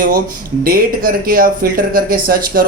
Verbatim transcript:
हो, डेट करके आप फिल्टर करके सर्च करो